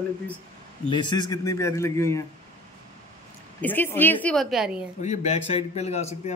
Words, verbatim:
Piece. Laces कितनी प्यारी लगी हुई हैं, इसकी स्लीव्स भी बहुत प्यारी हैं। और ये बैक साइड पे लगा सकते हैं।